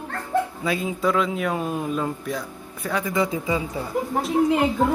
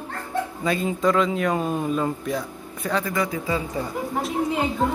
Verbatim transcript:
naging turon yung lumpia. Si ate daw titonto. Naging negro.